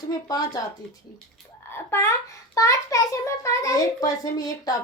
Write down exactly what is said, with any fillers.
में पाँच आती थी। पाँच पाँच पैसे में पाँच, एक पैसे में एक टॉफी।